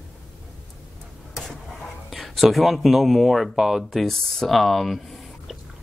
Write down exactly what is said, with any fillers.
So if you want to know more about this um,